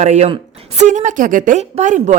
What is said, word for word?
പറയും. സിനിമയ്ക്കകത്തെ വരുമ്പോൾ